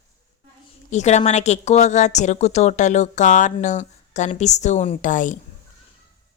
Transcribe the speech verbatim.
ఇక్కడ మనకి ఎక్కువగా చెరుకు తోటలు, కార్న్ కనిపిస్తూ ఉంటాయి.